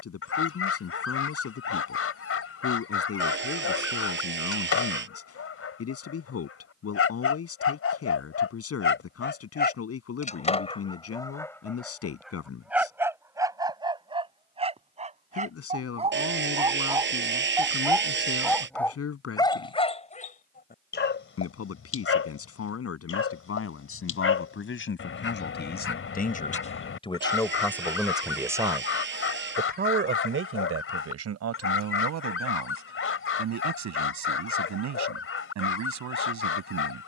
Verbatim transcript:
to the prudence and firmness of the people, who, as they will hold the scales in their own hands, it is to be hoped will always take care to preserve the constitutional equilibrium between the general and the state governments. Prohibit the sale of all native wild game to promote the sale of preserved bred game. The public peace against foreign or domestic violence involve a provision for casualties and dangers to which no possible limits can be assigned. The power of making that provision ought to know no other bounds than the exigencies of the nation and the resources of the community.